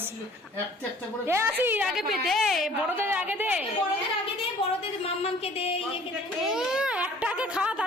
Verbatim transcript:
আগে দে বড়দের আগে দে বড়দের আগে দে বড়দের মাম্মামকে দে ইয়েকে দে একটাকে খা।